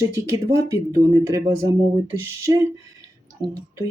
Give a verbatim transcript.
ще тільки два піддони треба замовити ще. О, то